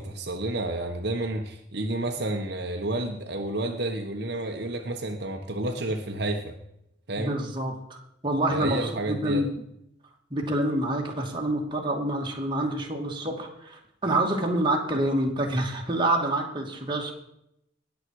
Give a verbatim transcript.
بتحصل لنا يعني دايما. يجي مثلا الوالد او الوالده يقول لنا، يقول لك مثلا انت ما بتغلطش غير في الهايفه، فاهم؟ بالظبط. والله انا هي مبسوط الحاجات جدا ديت. بكلامي معاك، بس انا مضطر اقوم علشان انا عندي شغل الصبح. انا عاوز اكمل معاك كلامي انت. القعده معاك مش فيهاش